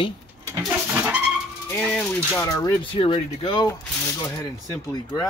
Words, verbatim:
And we've got our ribs here ready to go. I'm going to go ahead and simply grab